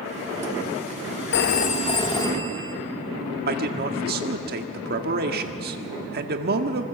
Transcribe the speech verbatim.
I did not facilitate the preparations, and a moment of